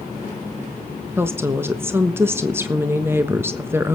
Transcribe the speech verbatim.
Helston was at some distance from any neighbors of their own